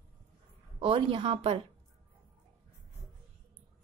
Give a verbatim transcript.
और यहाँ पर